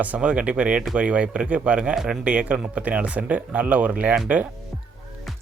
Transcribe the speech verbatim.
பேசும்போது கண்டிப்பாக ரேட்டு குறைய வாய்ப்பு இருக்குது. பாருங்கள், ரெண்டு ஏக்கர் முப்பத்தி நாலு சென்ட் நல்ல ஒரு லேண்டு.